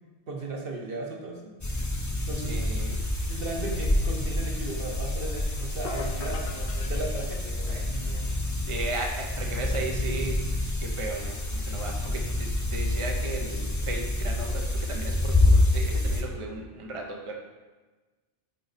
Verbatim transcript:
consideraste habilidades otras. Entonces, literalmente que consideri più per fare le cose della tarjeta. Sí, porque ves ahí sí, qué feo, ¿no? Que no va. Aunque te, te decía que el Fate Gran Auto, porque también es por turnos. Sí, también lo jugué un, un rato, pero